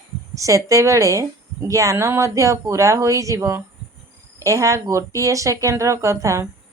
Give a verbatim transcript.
ସେତେବେଳେ ଜ୍ଞାନ ମଧ୍ୟ ପୂରା ହୋଇଯିବ। ଏହା ଗୋଟିଏ ସେକେଣ୍ଡର କଥା।